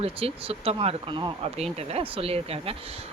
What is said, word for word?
குளித்து சுத்தமாக இருக்கணும் அப்படின்றத சொல்லியிருக்காங்க.